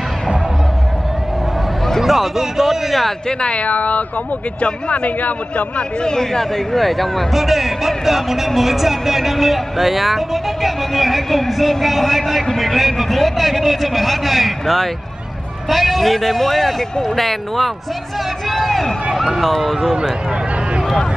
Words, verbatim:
Chứng đỏ zoom tốt nhỉ. Trên này có một cái chấm màn hình ra, một chấm mà tí nữa ra thấy người ở trong mà. Để bắt đầu một năm mới tràn đầy năng lượng. Đây nhá. Tôi muốn tất cả mọi người hãy cùng giơ cao hai tay của mình lên và vỗ tay với tôi trong bài hát này. Đây. Nhìn thấy mỗi cái cụ đèn đúng không? Bắt đầu zoom này.